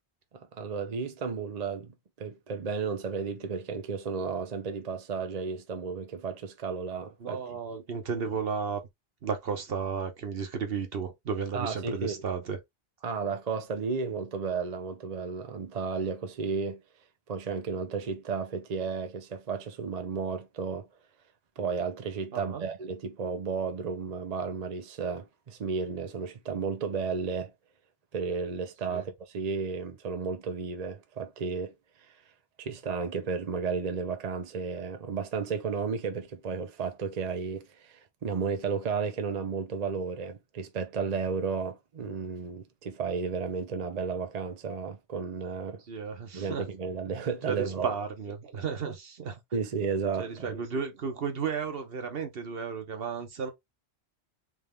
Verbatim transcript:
A allora di Istanbul pe per bene non saprei dirti perché anch'io sono sempre di passaggio a Istanbul perché faccio scalo là, infatti. No, intendevo la, la costa che mi descrivevi tu, dove andavi Ah sì, sempre sì. d'estate. Ah, la costa lì è molto bella, molto bella. Antalya così, poi c'è anche un'altra città, Fethiye, che si affaccia sul Mar Morto, poi altre città Ah, belle tipo Bodrum, Marmaris, Smirne, sono città molto belle per sì. l'estate, così sono molto vive. Infatti ci sta anche per magari delle vacanze abbastanza economiche perché poi col fatto che hai una moneta locale che non ha molto valore rispetto all'euro, mh, ti fai veramente una bella vacanza con eh, Sì, eh. gente che viene dalle- C'è dall'Europa. risparmio. Sì, sì, C'è esatto. risparmio. Con due, con quei due euro, veramente due euro che avanzano.